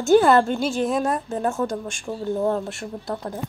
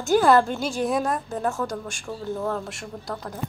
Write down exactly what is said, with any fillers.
بعديها بنيجي هنا بناخد المشروب اللي هو مشروب الطاقة ده.